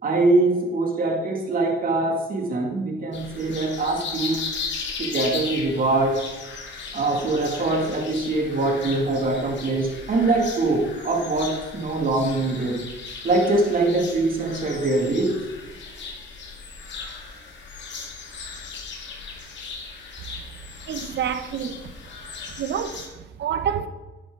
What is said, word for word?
I suppose that it's like a season, we can say, that asks you to gratitude, reward of your efforts, appreciate what you have accomplished, and let go of what's no longer needed. Like just like the season said really. Exactly. You know, autumn